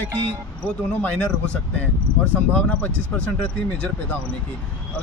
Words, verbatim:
कि वो दोनों माइनर हो सकते हैं और संभावना पच्चीस परसेंट रहती है मेजर पैदा होने की।